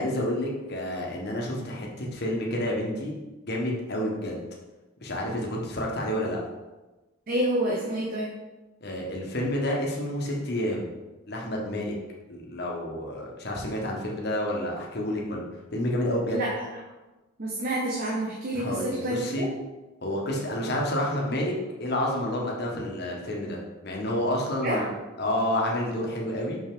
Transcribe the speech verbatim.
عايز اقول لك آه، ان انا شفت حتة فيلم كده يا بنتي، جامد قوي بجد. مش عارف اذا كنت اتفرجت عليه ولا لا. ايه هو اسمه ايه طيب؟ آه، الفيلم ده اسمه ست ايام لاحمد مالك. لو آه، مش عارف سمعت عن الفيلم ده ولا احكيهولك، ولا فيلم جامد قوي بجد. لا، ما سمعتش عنه، احكي لي هقول قصته لك طيب بصي. كده. هو قصة، انا مش عارف صراحة احمد مالك ايه العظمة اللي هو مقدمها في ال- الفيلم ده، مع ان هو اصلا بجد؟ اه عامل دور حلو قوي.